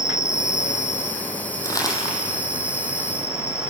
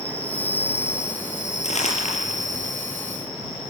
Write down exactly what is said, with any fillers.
(no speech)